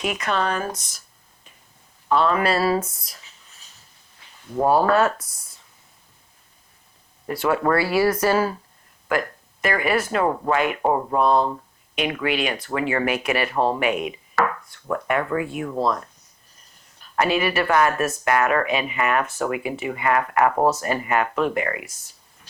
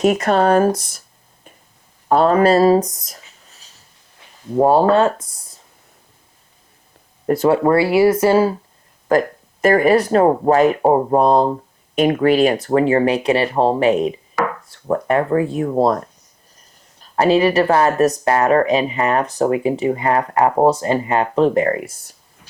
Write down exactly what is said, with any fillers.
pecans, almonds, walnuts is what we're using. But there is no right or wrong ingredients when you're making it homemade. It's whatever you want. I need to divide this batter in half so we can do half apples and half blueberries.